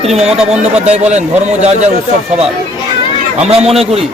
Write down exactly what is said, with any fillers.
মমতা বন্দ্যোপাধ্যায় বলেন ধর্ম যার যার উৎসব সবার। আমরা মনে করি